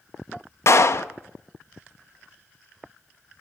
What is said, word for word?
(no speech)